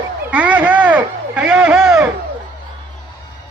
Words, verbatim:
ஆஹோ ஐயாஹோ